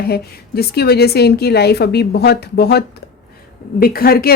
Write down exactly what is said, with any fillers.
है, जिसकी वजह से इनकी लाइफ अभी बहुत बहुत बिखर के